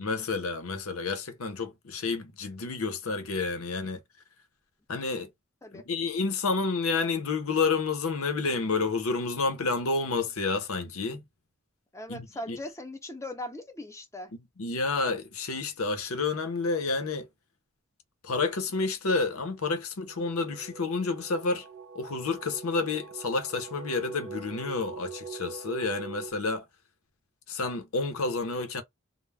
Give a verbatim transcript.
Mesela mesela gerçekten çok şey ciddi bir gösterge yani. Yani hani Tabii. i- insanın yani duygularımızın ne bileyim böyle huzurumuzun ön planda olması ya sanki. Evet, sence senin için de önemli mi bir işte? Ya şey işte aşırı önemli yani para kısmı işte ama para kısmı çoğunda düşük olunca bu sefer o huzur kısmı da bir salak saçma bir yere de bürünüyor açıkçası. Yani mesela sen on kazanıyorken